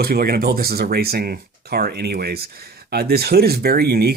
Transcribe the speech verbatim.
Most people are going to build this as a racing car anyways. Uh, this hood is very unique.